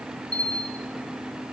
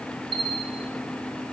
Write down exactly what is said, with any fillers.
(no speech)